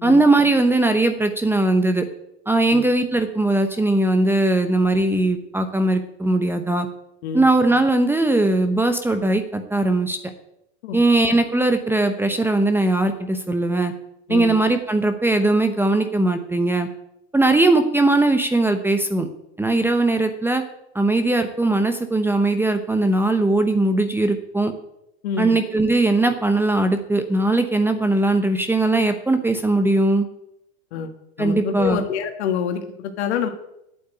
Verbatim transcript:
அந்த மாரி வந்து நெறைய பிரச்சனை வந்தது. அ எங்க ம். வீட்ல இருக்கும்போதாச்சும் நீங்க வந்து இந்த மாரி பார்க்காம இருக்க முடியாதா? ம். நான் ஒரு நாள் வந்து பர்ஸ்ட் அவுட் ஆயி கத்த ஆரம்பிச்சுட்டேன். எ ஓ! எனக்குள்ள இருக்கிற பிரஷர வந்து நான் யார்கிட்ட சொல்லுவேன்? நீங்க இந்த ம். மாரி பண்றப்ப எதுவுமே கவனிக்க மாட்றீங்க. இப்ப நெறைய முக்கியமான விஷயங்கள் பேசுவோம். ஏன்னா, இரவு நேரத்தில அமைதியா இருக்கும். மனசு கொஞ்சம் அமைதியா இருக்கும். அந்த நாள் ஓடி முடிஞ்சு இருக்கும். ம். அன்னைக்கு வந்து என்ன பண்ணலாம் அடுத்து? நாளைக்கு என்ன பண்ணலான்ற விஷயங்கள்லாம் எப்ப பேச முடியும்? ஆ. கண்டிப்பா. நமக்குன்னு ஒரு நேரத்த அவங்க ஒதுக்கி குடுத்தா தான் நம்ம